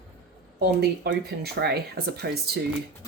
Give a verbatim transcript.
on the open tray as opposed to